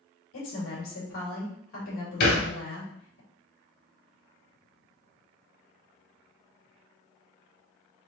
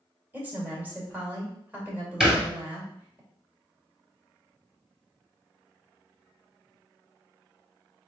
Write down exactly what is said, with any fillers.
"It's no matter," said Polly, hopping up with a little laugh.